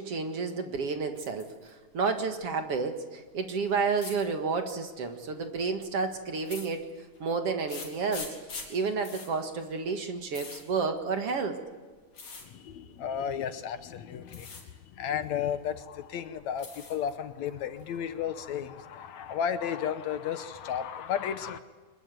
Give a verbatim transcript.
changes the brain itself. Not just habits, it rewires your reward system. So the brain starts craving it more than anything else, even at the cost of relationships, work, or health. Uh, yes, absolutely. And uh, that's the thing that uh, people often blame the individual sayings why they don't uh, just stop. But it's